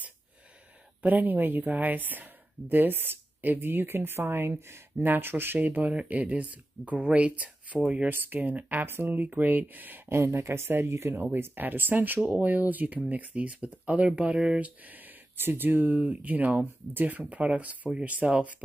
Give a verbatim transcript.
But anyway, you guys, this, if you can find natural shea butter, it is great for your skin. Absolutely great. And like I said, you can always add essential oils. You can mix these with other butters to do, you know, different products for yourself.